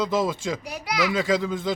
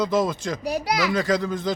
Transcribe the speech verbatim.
Davutçu. Dede. Memleketimizde